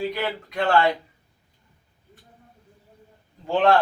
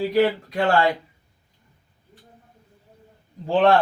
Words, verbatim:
cricket খেলায় bowler